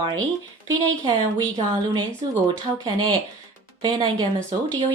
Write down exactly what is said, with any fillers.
ပါတယ်။ဖိနှိပ်ခံဝီဂါလူနည်းစုကိုထောက်ခံတဲ့ဘယ်နိုင်ငံမဆိုတရုတ်